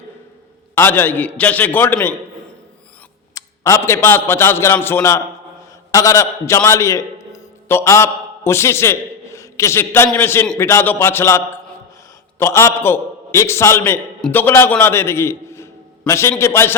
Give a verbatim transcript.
आ जाएगी। जैसे गोल्ड में आपके पास पचास ग्राम सोना अगर जमा लिए तो आप उसी से किसी तंज मशीन बिठा दो पाँच लाख, तो आपको एक साल में दोगुना गुना दे देगी। मशीन के पैसा